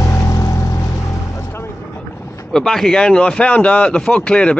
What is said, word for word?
We're back again, and I found uh, the fog cleared a bit.